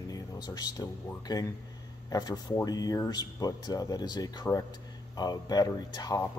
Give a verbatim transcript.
Any of those are still working after forty years, but uh, that is a correct uh, battery top